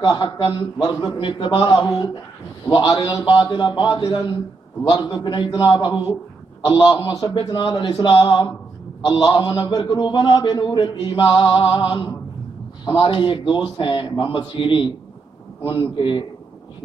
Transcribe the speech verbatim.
का हक्कन वर्ज़ुक़नी इत्तिबाअहु व अरिनल बातिला बातिलन वर्ज़ुक़नी इज्तनाबहु अल्लाहुम्मा सब्बितना अलल इस्लाम अल्लाहुम्मा नव्विर क़ुलूबना बिनूरिल ईमान। हमारे एक दोस्त हैं मोहम्मद शीरी, उनके